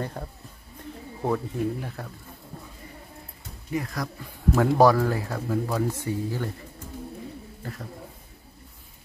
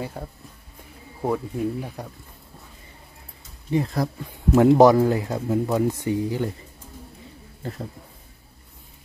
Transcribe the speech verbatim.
นะครับโขดหินนะครับเนี่ยครับเหมือนบอลเลยครับเหมือนบอลสีเลยนะครับ